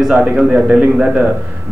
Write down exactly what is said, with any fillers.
This article they are telling that uh,